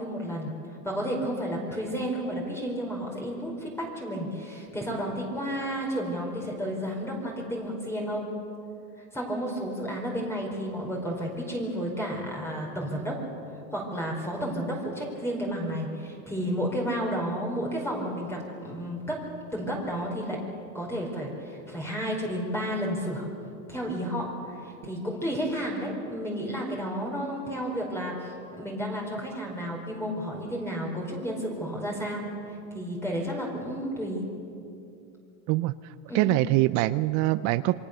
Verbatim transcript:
một lần, và có thể không phải là present, không phải là pitching, nhưng mà họ sẽ input feedback cho mình. Thế sau đó thì qua trưởng nhóm thì sẽ tới giám đốc marketing hoặc xê em ô. Sau có một số dự án ở bên này thì mọi người còn phải pitching với cả tổng giám đốc hoặc là phó tổng giám đốc phụ trách riêng cái mảng này. Thì mỗi cái round đó, mỗi cái vòng mà mình gặp cấp từng cấp đó thì lại có thể phải phải hai cho đến ba lần sửa theo ý họ. Thì cũng tùy khách hàng đấy. Mình nghĩ là cái đó nó theo việc là mình đang làm cho khách hàng nào, quy mô của họ như thế nào, cấu trúc nhân sự của họ ra sao, thì cái đấy chắc là cũng tùy. Đúng rồi. Cái này thì bạn bạn có